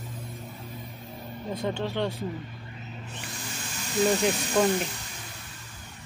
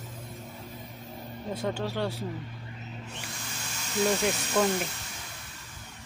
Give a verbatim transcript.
los otros los, los esconde.